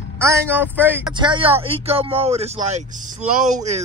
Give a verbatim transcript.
I ain't gonna fake. I tell y'all, eco mode is like slow as